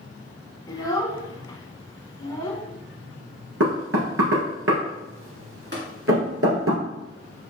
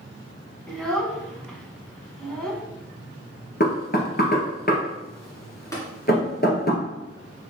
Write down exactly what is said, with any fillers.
No. No.